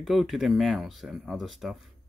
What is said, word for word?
Go to the mouse and other stuff.